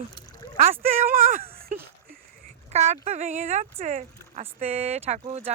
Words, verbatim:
আস্তে ওমা কাঠ তো ভেঙে যাচ্ছে আস্তে ঠাকুর